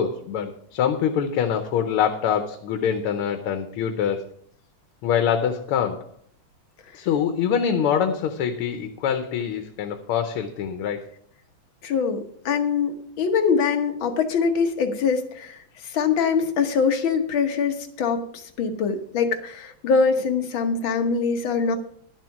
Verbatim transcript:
But some people can afford laptops, good internet, and tutors, while others can't. So even in modern society, equality is kind of partial thing, right? True. And even when opportunities exist, sometimes a social pressure stops people. Like girls in some families are not